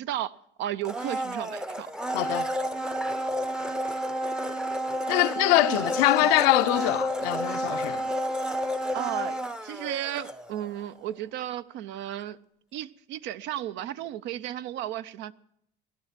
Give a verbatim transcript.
知道哦，游客寻找买票。好的。那个那个整个参观大概要多久？两三个小时？呃，其实嗯，我觉得可能一一整上午吧，他中午可以在他们沃尔沃食堂